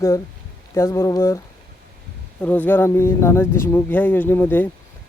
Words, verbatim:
त्याचबरोबर रोजगार हमी नानाजी देशमुख ह्या योजनेमध्ये